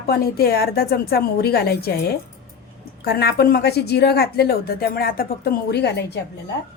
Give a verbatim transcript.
आपण इथे अर्धा चमचा मोहरी घालायची आहे, कारण आपण मगाशी जिरं घातलेलं होतं, त्यामुळे आता फक्त मोहरी घालायची आपल्याला.